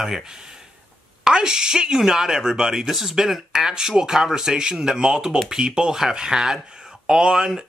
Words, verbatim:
here. I shit you not, everybody. This has been an actual conversation that multiple people have had on